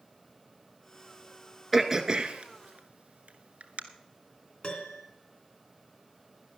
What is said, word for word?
(no speech)